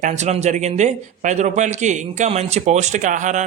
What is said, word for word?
పెంచడం జరిగింది. పది రూపాయలకి ఇంకా మంచి పౌష్టిక ఆహారాన్ని